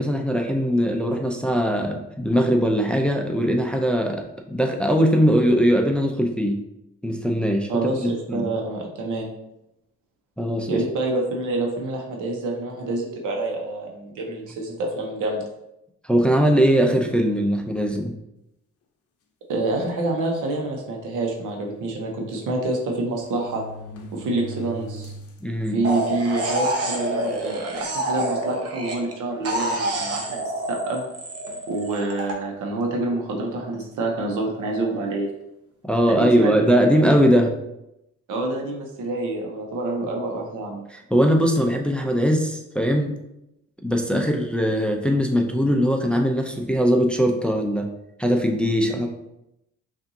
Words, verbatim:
مثلا احنا رايحين، لو رحنا الساعة المغرب ولا حاجة ولقينا حاجة دخ... أول فيلم ي- يقابلنا ندخل فيه، منستناش وأنت خلاص قشطة، بتستنى. تمام. خلاص يا ريت قشطة. بقى يبقى فيلم، لو فيلم لأحمد عز، أفلام أحمد عز بتبقى رايقة يعني، بيعمل سلسلة أفلام جامدة. هو كان عمل إيه آخر فيلم لأحمد عز ده؟ آه، آخر حاجة عملها الخلية ما أنا سمعتهاش، ما عجبتنيش. أنا كنت سمعت يا اسطى في المصلحة، وفي الإكسلانس، امم في في حاجات كتير أوي جامدة. أحسن حاجة المصلحة، وهو اللي اتشهر اللي هو كان مع أحمد السقا، وكان هو تاجر المخدرات، وأحمد السقا كان الضابط كان عايز يقبض عليه. اه أكيد سمعت. ايوه، ده قديم قوي ده. هو ده قديم بس رايق، هو يعتبر أروق أروق واحد عمل. هو انا بص ما بحبش احمد عز فاهم، بس اخر آه، فيلم سمعته له اللي هو كان عامل نفسه فيها ضابط شرطة ولا حاجة في الجيش، انا